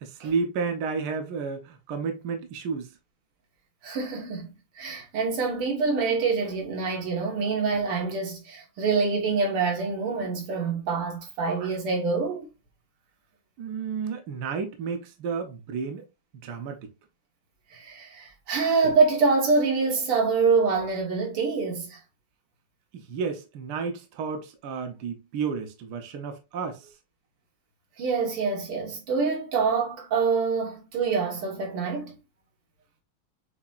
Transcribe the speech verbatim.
sleep and I have uh, commitment issues. And some people meditate at night, you know. Meanwhile, I'm just reliving embarrassing moments from past five years ago. Mm, night makes the brain dramatic. But it also reveals our vulnerabilities. Yes, night's thoughts are the purest version of us. Yes, yes, yes. Do you talk uh, to yourself at night?